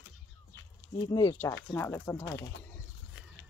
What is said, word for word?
You've moved, Jack, so now it looks untidy.